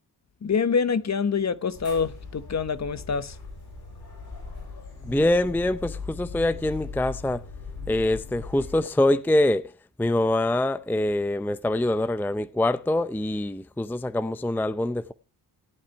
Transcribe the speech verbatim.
Bien, bien, aquí ando ya acostado. ¿Tú qué onda? ¿Cómo estás? Bien, bien, pues justo estoy aquí en mi casa. Este, justo soy que mi mamá eh, me estaba ayudando a arreglar mi cuarto y justo sacamos un álbum de fotos.